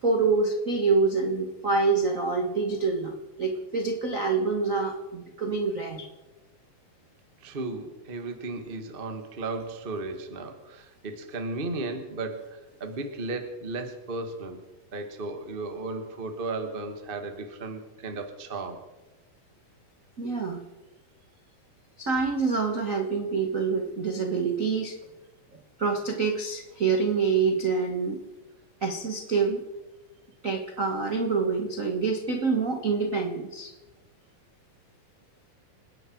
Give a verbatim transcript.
Photos, videos, and files are all digital now. Like physical albums are becoming rare. True, everything is on cloud storage now. It's convenient, but a bit le- less personal, right? So your old photo albums had a different kind of charm. Yeah. Science is also helping people with disabilities, prosthetics, hearing aids, and assistive tech are improving. So it gives people more independence.